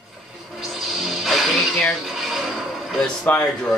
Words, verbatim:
I came here, the Spire Droid.